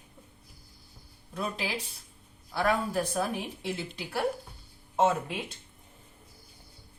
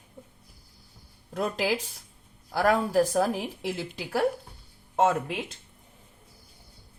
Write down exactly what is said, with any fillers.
rotates around the sun in elliptical orbit.